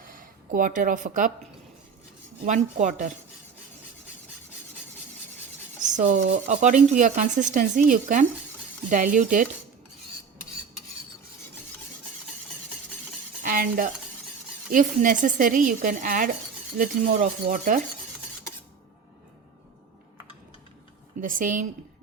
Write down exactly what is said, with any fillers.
quarter of a cup, one quarter. So according to your consistency you can dilute it. And uh, if necessary you can add little more of water, the same